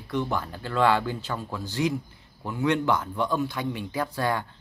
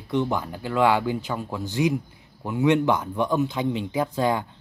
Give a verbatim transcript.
Cơ bản là cái loa bên trong còn zin, còn nguyên bản và âm thanh mình test ra